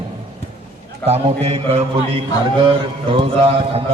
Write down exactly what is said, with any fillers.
Kamothe, Kalamboli, Kharghar, Taloja,